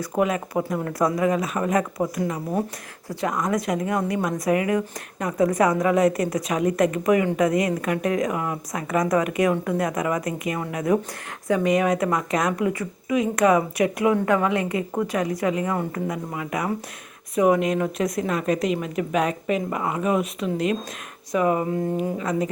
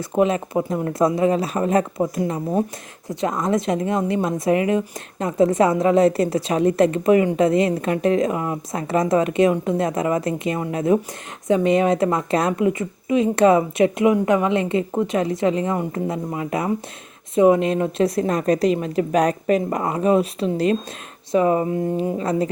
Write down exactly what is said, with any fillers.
తీసుకోలేకపోతున్నాము, తొందరగా లేవలేకపోతున్నాము. సో చాలా చలిగా ఉంది. మన సైడ్ నాకు తెలిసి ఆంధ్రాలో అయితే ఇంత చలి తగ్గిపోయి ఉంటుంది, ఎందుకంటే సంక్రాంతి వరకే ఉంటుంది, ఆ తర్వాత ఇంకేం ఉండదు. సో మేమైతే మా క్యాంపులు చుట్టూ ఇంకా చెట్లు ఉండటం వల్ల ఇంకా ఎక్కువ చలి చలిగా ఉంటుందన్నమాట. సో నేను వచ్చేసి నాకైతే ఈ మధ్య బ్యాక్ పెయిన్ బాగా వస్తుంది. సో అందుకే